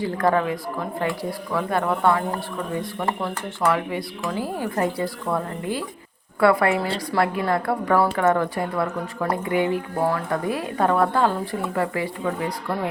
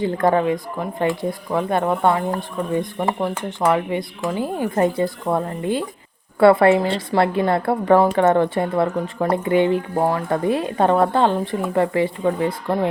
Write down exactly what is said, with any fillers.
జీలకర్ర వేసుకొని ఫ్రై చేసుకోవాలి. తర్వాత ఆనియన్స్ కూడా వేసుకొని కొంచెం సాల్ట్ వేసుకొని ఫ్రై చేసుకోవాలండి. ఒక ఫైవ్ మినిట్స్ మగ్గినాక బ్రౌన్ కలర్ వచ్చేంత వరకు ఉంచుకోండి, గ్రేవీకి బాగుంటుంది. తర్వాత అల్లం చిన్నులపాయ పేస్ట్ కూడా వేసుకొని